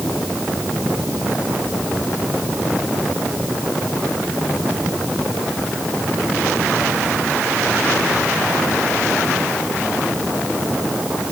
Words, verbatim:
(no speech)